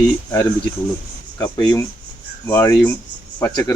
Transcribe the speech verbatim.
ആരംഭിച്ചിട്ടുള്ളത്. കപ്പയും വാഴയും പച്ചക്കറി